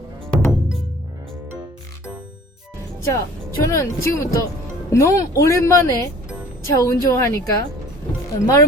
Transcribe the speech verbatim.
자, 저는 지금부터 너무 오랜만에 차 운전하니까 말